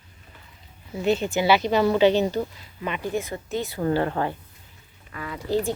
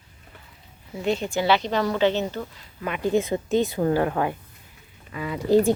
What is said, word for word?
দেখেছেন লাকি বাম্বুটা কিন্তু মাটিতে সত্যিই সুন্দর হয়। আর এই যে